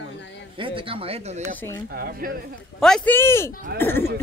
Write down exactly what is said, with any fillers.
Este cama, este donde ya. Sí. Hoy sí.